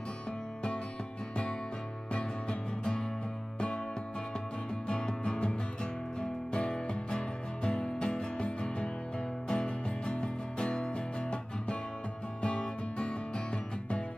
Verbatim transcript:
(no speech)